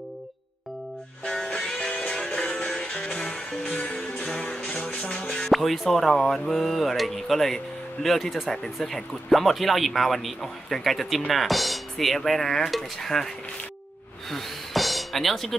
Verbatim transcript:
เฮ้ยโซร้อนเวอร์อะไรอย่างงี้ก็เลยเลือกที่จะใส่เป็นเสื้อแขนกุดทั้งหมดที่เราหยิบมาวันนี้โอ้ยจนไกลจะจิ้มหน้า ซี เอฟ ไว้นะไม่ใช่อันนี้ชิคกี้